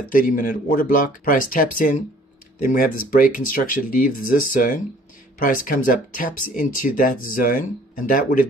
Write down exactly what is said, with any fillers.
thirty minute order block. Price taps in. Then we have this break and structure leaves this zone. Price comes up, taps into that zone, and that would have